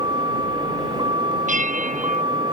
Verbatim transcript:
(no speech)